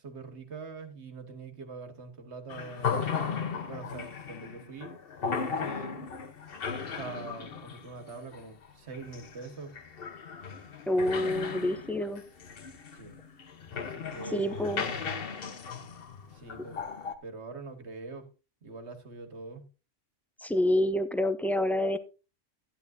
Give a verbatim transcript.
súper rica y no tenía que pagar tanto plata. Bueno, o sea, cuando yo fui, estaba en una tabla como seis mil pesos. Uh, rígido. Sí, pues. Sí, pero ahora no creo. Igual ha subido todo. Sí, yo creo que ahora debe